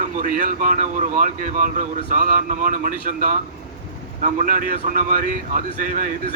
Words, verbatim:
ஒரு இயல்பான ஒரு வாழ்க்கை வாழ்ற ஒரு சாதாரணமான மனுஷன்தான். நான் முன்னாடியே சொன்ன மாதிரி அது செய்வேன் இது